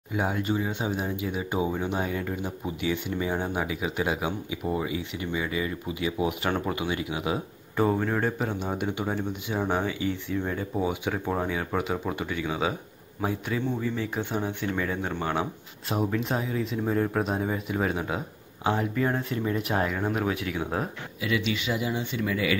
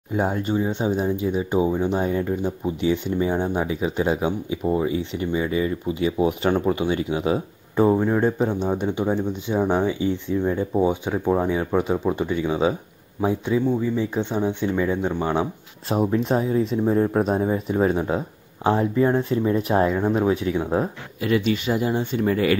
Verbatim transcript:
Lal junior സംവിധാനം ചെയ്ത് ടോവിനോ നായകനായിട്ട് വരുന്ന പുതിയ സിനിമയാണ് നടികർ തിലകം. ഇപ്പോൾ ഈ സിനിമയുടെ ഒരു പുതിയ പോസ്റ്ററാണ് പുറത്തുവന്നിരിക്കുന്നത്. ടോവിനോയുടെ പിറന്നാൾ ദിനത്തോടനുബന്ധിച്ചാണ് ഈ സിനിമയുടെ പോസ്റ്റർ ഇപ്പോൾ അണിയറപ്പുറത്ത് പുറത്തുവിട്ടിരിക്കുന്നത്. മൈത്രി മൂവി മേക്കേഴ്സാണ് സിനിമയുടെ നിർമ്മാണം. സൗബിൻ സാഹിർ ഈ സിനിമയിൽ ഒരു പ്രധാന വേഷത്തിൽ വരുന്നുണ്ട്. ആൽബിയാണ് സിനിമയുടെ ഛായാഗ്രഹണം നിർവഹിച്ചിരിക്കുന്നത്. രതീഷ് രാജാണ് സിനിമയുടെ